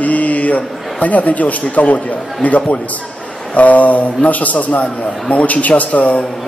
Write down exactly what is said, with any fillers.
И понятное дело, что экология, мегаполис, э, наше сознание, мы очень часто